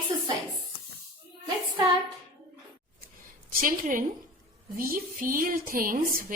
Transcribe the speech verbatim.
exercise. Let's start. Children, we feel things